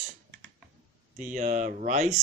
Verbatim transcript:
the uh, rice